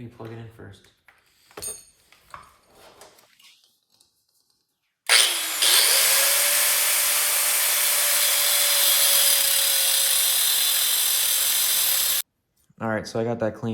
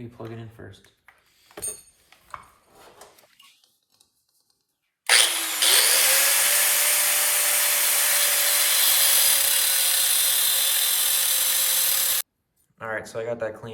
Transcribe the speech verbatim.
You plug it in first. All right, so I got that clean.